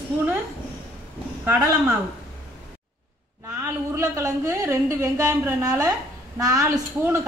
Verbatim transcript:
spoon கடலை மாவு, நாலு உருளைக்கிழங்கு ரெண்டு வெங்காயம்ன்றனால நாலு ஸ்பூனு